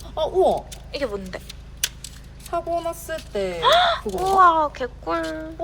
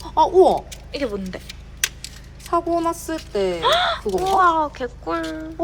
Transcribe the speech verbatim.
아 우와. 이게 뭔데? 사고 났을 때 그거. 우와 개꿀.